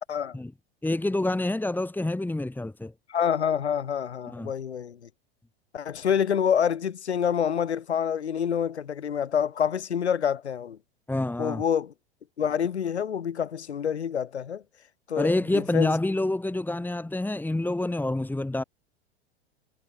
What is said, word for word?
हाँ हम्म, एक ही दो गाने हैं, ज्यादा उसके हैं भी नहीं मेरे ख्याल से। हाँ हाँ हाँ हाँ हाँ, हाँ। वही वही वही। एक्चुअली लेकिन वो अरिजीत सिंह और मोहम्मद इरफान और इन्हीं लोगों की कैटेगरी में आता है, और काफी सिमिलर गाते हैं वो। हाँ वो हाँ। वो तिवारी भी है, वो भी काफी सिमिलर ही गाता है। तो और एक ये डिफरेंस। पंजाबी लोगों के जो गाने आते हैं, इन लोगों ने और मुसीबत डाल।